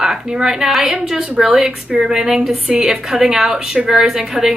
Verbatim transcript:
acne right now. I am just really experimenting to see if cutting out sugars and cutting